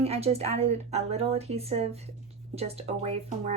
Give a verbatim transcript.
I just added a little adhesive just away from where